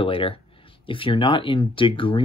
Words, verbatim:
Later. If you're not in degree